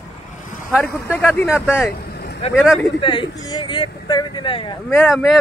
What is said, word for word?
हर कुत्ते का दिन आता है, मेरा भी ये ये कुत्ते का भी दिन आएगा। मेरा मैं